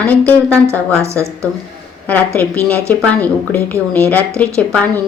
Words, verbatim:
अनेक देवतांचा वास असतो. रात्री पिण्याचे पाणी उघडे ठेवणे, रात्रीचे पाणी